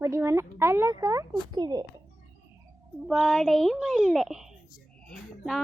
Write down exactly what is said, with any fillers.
வடிவான அழகா நிற்குது, வாடையும் இல்லை. நான்